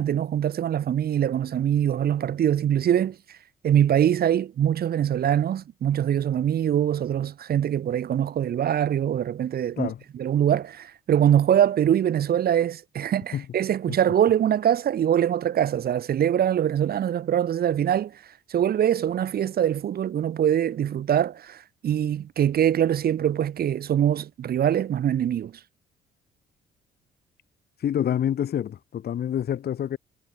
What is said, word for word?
¿no? Juntarse con la familia, con los amigos, ver los partidos. Inclusive en mi país hay muchos venezolanos, muchos de ellos son amigos, otros gente que por ahí conozco del barrio o de repente de, no sé, Claro. de algún lugar. Pero cuando juega Perú y Venezuela es, es escuchar gol en una casa y gol en otra casa. O sea, celebran los venezolanos y los peruanos. Entonces al final se vuelve eso, una fiesta del fútbol que uno puede disfrutar y que quede claro siempre pues que somos rivales, más no enemigos. Sí, totalmente cierto, totalmente cierto eso